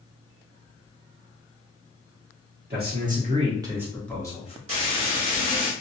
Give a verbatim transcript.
Decimus agreed to this proposal.